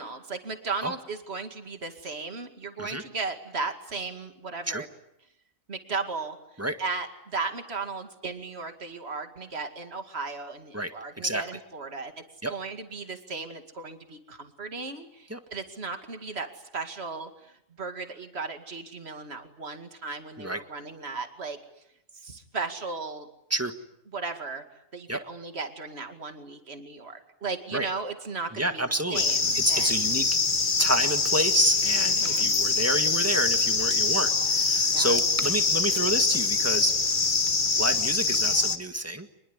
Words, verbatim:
McDonald's. Like, McDonald's Oh. is going to be the same. You're going Mhm. to get that same True. whatever McDouble Right. at that McDonald's in New York that you are gonna get in Ohio and that you Right. are gonna get in Exactly. Florida, and it's Yep. going to be the same, and it's going to be comforting, Yep. but it's not gonna be that special burger that you got at J.G. Millen that one time when they were Right. running that, like, special True. whatever that you could Yep. only get during that one week in New York. Like, you Right. know, it's not gonna Yeah, be the absolutely. same, It's it's a and unique time and place, and if you Mhm. were there, you were there, and if you weren't, you weren't. So Yeah. let me let me throw this to you because live music is not some new thing.